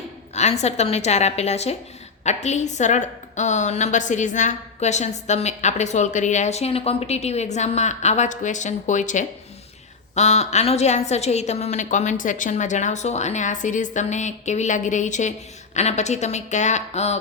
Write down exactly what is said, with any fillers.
Answer તમને ચાર આપેલા છે. આટલી સરળ નંબર સિરીઝના ક્વેશ્ચન્સ તમે આપણે સોલ્વ કરી રહ્યા છીએ અને કોમ્પિટિટિવ એક્ઝામમાં આવા જ ક્વેશ્ચન હોય છે. આનો જે આન્સર છે એ તમે મને કોમેન્ટ સેક્શનમાં જણાવશો અને આ સિરીઝ તમને કેવી લાગી રહી છે, આના પછી તમે કયા